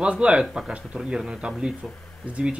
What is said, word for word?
Возглавят пока что турнирную таблицу с девятью